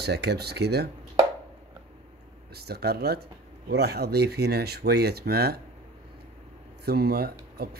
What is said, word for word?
كبس كذا استقرت، وراح اضيف هنا شوية ماء ثم